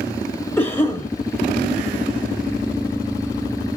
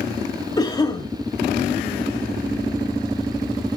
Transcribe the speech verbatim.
(no speech)